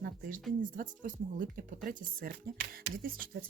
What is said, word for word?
на тиждень з двадцять восьмого липня по третє серпня дві тисячі двадцять